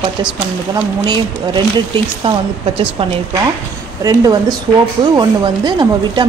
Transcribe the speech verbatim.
Purchase பண்ணிருக்கோம். மூணே ரெண்டு திங்ஸ் தான் வந்து பர்ச்சேஸ் பண்ணியிருக்கோம். ரெண்டு வந்து சோப்பு, ஒன்று வந்து நம்ம விட்டமின்